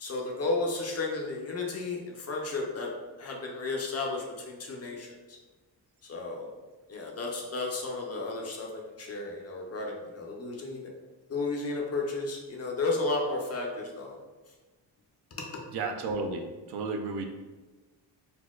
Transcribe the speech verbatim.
So the goal was to strengthen the unity and friendship that had been reestablished between two nations. So yeah, that's that's some of the other stuff I can share. You know, regarding you know the Louisiana the Louisiana Purchase. You know, there's a lot more factors though. Yeah, totally, totally agree with